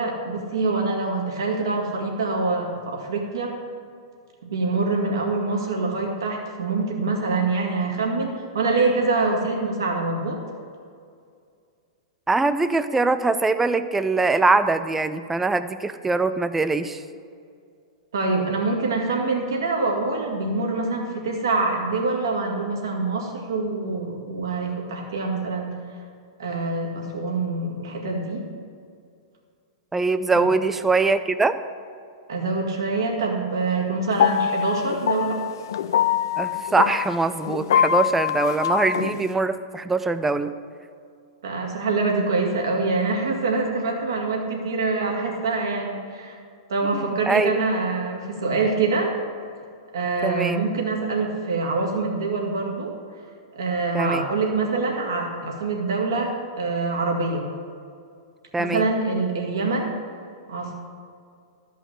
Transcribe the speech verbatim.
لأ بُصّي، هو أنا لو هاتخيّل كده على الخريطة هو في أفريقيا بيمُر من أول مصر لغاية تحت، فممكن مثلًا يعني هاخمّن وأنا ليّا كذا وسيلة مساعدة، مضبوط؟ أ هادّيكِ اختيارات، هاسايبة لِك ال العدد يعني، فأنا هادّيكِ اختيارات ما تقلقيش. طيب أنا ممكن أخمّن كده وأقول بيمُر مثلًا في تسع دِوَل لو هنقول مثلًا مصر و وهياخد تحتيها مثلًا آآ أسوان والحتت دي. طيب زوّدي شوية كده. أزوّد شوية، طب هيكون مثلًا حداشر دولة؟ أ صح مضبوط، حداشر دولة، نهر النيل بيمُر في حداشر دولة. لأ بصراحة اللعبة دي كويسة أوي يعني أنا حاسة إن أنا استفدت معلومات كتيرة على حسّها يعني. طب هافكّر لِك أيوه. أنا في سؤال كده، آآ تمام. ممكن أسأل في عواصم الدِوَل برضه، آآ تمام. هاقول لِك مثلًا ع عاصمة دولة آآ عربية. مثلًا تمام. ال اليمن عاص